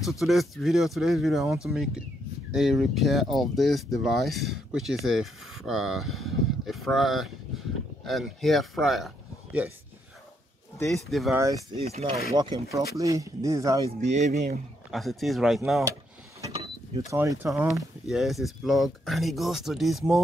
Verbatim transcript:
So today's video today's video I want to make a repair of this device, which is a uh, a fryer and hair fryer. Yes, this device is not working properly. This is how it's behaving as it is right now. You turn it on, yes, it's plugged, and it goes to this mode.